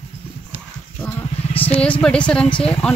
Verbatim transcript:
Shreyas Bade सरांचे